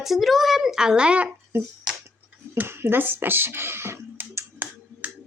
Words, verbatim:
двадцять друге, але двадцять перше.